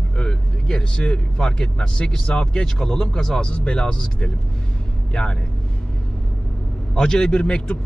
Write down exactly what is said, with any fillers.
Gerisi fark etmez. sekiz saat geç kalalım, kazasız belasız gidelim. Yani acele bir mektup